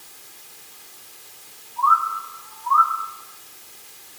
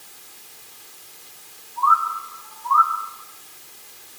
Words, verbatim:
(no speech)